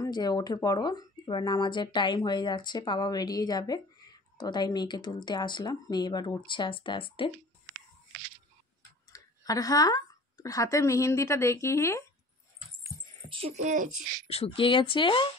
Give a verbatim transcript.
যে ওঠে পড়ো, এবার নামাজের টাইম হয়ে যাচ্ছে, বাবা বেরিয়ে যাবে, তো তাই মেয়েকে তুলতে আসলাম। মেয়ে এবার উঠছে আস্তে আস্তে। আর হ্যাঁ, হাতের মেহেন্দিটা দেখি শুকিয়ে গেছে। শুকিয়ে গেছে